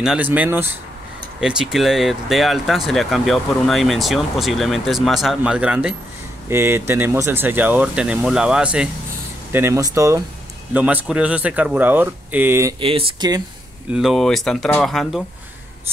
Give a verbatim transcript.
finales menos. El chicle de alta se le ha cambiado por una dimensión, posiblemente es más, más grande. Eh, tenemos el sellador, tenemos la base, tenemos todo. Lo más curioso de este carburador eh, es que lo están trabajando